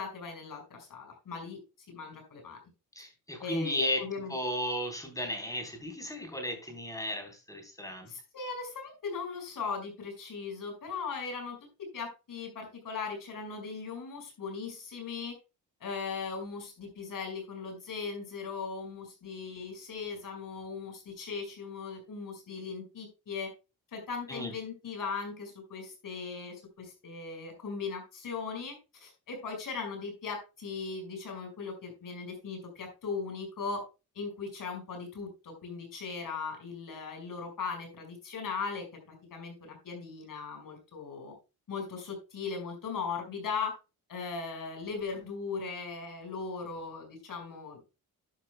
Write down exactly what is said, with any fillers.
vai nell'altra sala, ma lì si mangia con le mani. E quindi E è ovviamen tipo sudanese, di chissà di quale etnia era questo ristorante. Sì, onestamente non lo so di preciso, però erano tutti piatti particolari, c'erano degli hummus buonissimi, ehm, hummus di piselli con lo zenzero, hummus di sesamo, hummus di ceci, humu hummus di lenticchie, cioè tanta Mh. inventiva anche su queste su queste combinazioni. E poi c'erano dei piatti, diciamo quello che viene definito piatto unico, in cui c'è un po' di tutto, quindi c'era il il loro pane tradizionale, che è praticamente una piadina molto molto sottile, molto morbida, ehm, le verdure loro, diciamo